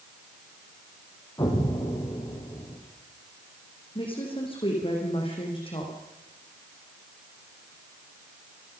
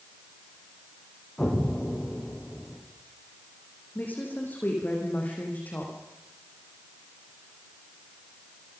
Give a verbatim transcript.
Mix with some sweetbread and mushrooms chopped.